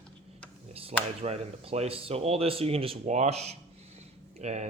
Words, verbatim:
It slides right into place. So all this you can just wash and